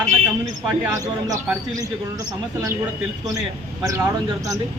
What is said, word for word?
భారత communist party ఆధ్వర్యంలో పరిశీలించి కూడా సమస్యలను కూడా తెలుసుకొని మరి రావడం జరుగుతుంది.